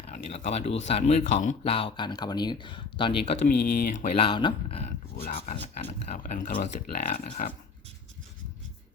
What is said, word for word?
วันนี้เราก็มาดูศาสตร์มืดของลาวกันนะครับวันนี้ตอนเย็นก็จะมีหวยลาวเนาะดูลาวกันละกันนะครับการคำนวณเสร็จแล้วนะครับ